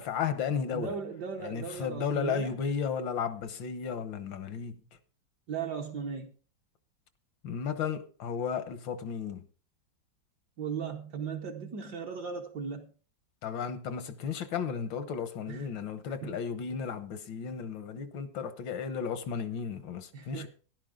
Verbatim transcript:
في عهد انهي دولة؟ دولة دولة يعني في الدولة الدولة العثمانية. الأيوبية ولا العباسية ولا المماليك؟ لا، العثمانية. مثلا هو الفاطميين. والله طب ما انت اديتني خيارات غلط كلها. طبعا انت ما سبتنيش اكمل، انت قلت العثمانيين، انا قلت لك الايوبيين العباسيين المماليك وانت رحت جاي قايل العثمانيين وما سبتنيش.